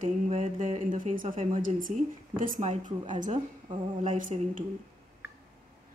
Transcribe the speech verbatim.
where they're in the face of emergency, this might prove as a uh, life-saving tool.